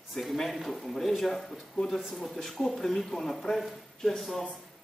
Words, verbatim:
segmentov omrežja, tako da se bo težko premikal naprej, če so